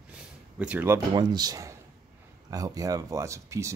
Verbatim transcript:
with your loved ones. I hope you have lots of peace